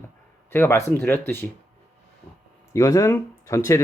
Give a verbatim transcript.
제가 말씀드렸듯이 이것은 전체를